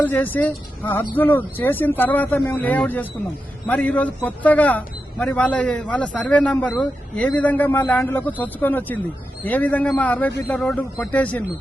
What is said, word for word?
చేసి హద్దులు చేసిన తర్వాత మేము లేఅవుట్ చేసుకున్నాం. మరి ఈ రోజు కొత్తగా మరి వాళ్ళ వాళ్ళ సర్వే నంబరు ఏ విధంగా మా ల్యాండ్లకు చొచ్చుకొని వచ్చింది, ఏ విధంగా మా అరవై ఫీట్ల రోడ్డు కొట్టేసిండ్రు.